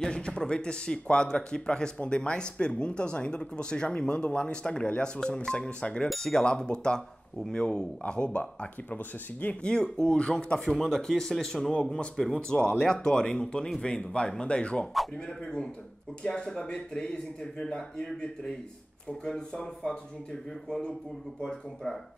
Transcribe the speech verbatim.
E a gente aproveita esse quadro aqui para responder mais perguntas ainda do que vocês já me mandam lá no Instagram. Aliás, se você não me segue no Instagram, siga lá, vou botar o meu arroba aqui para você seguir. E o João que tá filmando aqui selecionou algumas perguntas, ó, aleatório, hein? Não tô nem vendo. Vai, manda aí, João. Primeira pergunta. O que acha da B três intervir na I R B três, focando só no fato de intervir quando o público pode comprar?